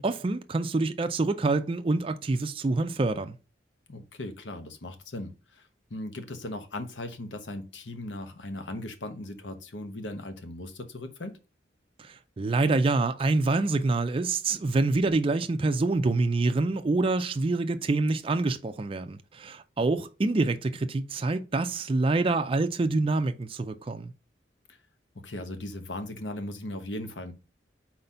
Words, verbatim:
Offen kannst du dich eher zurückhalten und aktives Zuhören fördern. Okay, klar, das macht Sinn. Hm, gibt es denn auch Anzeichen, dass ein Team nach einer angespannten Situation wieder in alte Muster zurückfällt? Leider ja, ein Warnsignal ist, wenn wieder die gleichen Personen dominieren oder schwierige Themen nicht angesprochen werden. Auch indirekte Kritik zeigt, dass leider alte Dynamiken zurückkommen. Okay, also diese Warnsignale muss ich mir auf jeden Fall